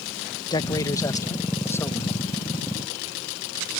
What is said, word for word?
Decorator's estimate. So